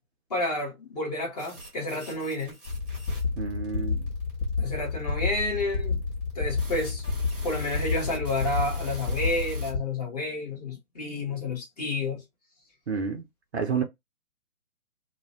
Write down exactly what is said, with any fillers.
para volver acá, que hace rato no vienen. Mm. Hace rato no vienen, entonces pues por lo menos ellos a saludar a, a las abuelas, a los abuelos, a los primos, a los tíos. Mm. Ah, es una